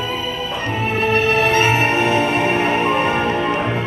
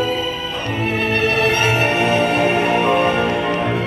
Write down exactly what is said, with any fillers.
(no speech)